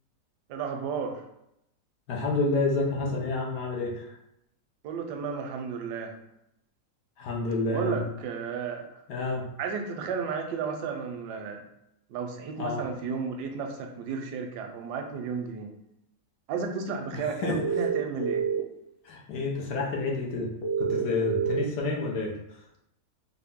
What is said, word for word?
ايه الاخبار؟ الحمد لله. ازيك يا حسن؟ ايه يا عم، عامل ايه؟ كله تمام الحمد لله. الحمد لله يا بقول عم. لك آه، اه. عايزك تتخيل معايا كده مثلا. آه، لو صحيت مثلا اه. في يوم ولقيت نفسك مدير شركة ومعاك مليون جنيه، عايزك تسرح بخيالك كده وتقول لي هتعمل ايه؟ ايه انت سرحت بعيد؟ انت كنت في تنس صنايع ولا ايه؟